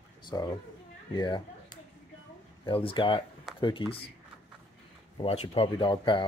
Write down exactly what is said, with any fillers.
So, yeah. Ellie's got cookies. Watch your puppy dog pal.